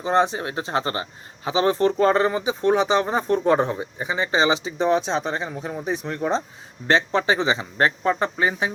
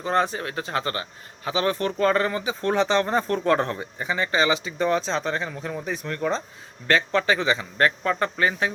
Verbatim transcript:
করা আছে। এটা হচ্ছে হাতাটা, হাতা হবে ফোর কোয়ার্টারের মধ্যে, ফুল হাতা হবে না, ফোর কোয়ার্টার হবে। এখানে একটা এলাস্টিক দেওয়া আছে হাতার এখানে মুখের মধ্যে স্মুহি করা। ব্যাক পার্টটা একটু দেখেন, ব্যাক পার্টটা প্লেন থাকবে।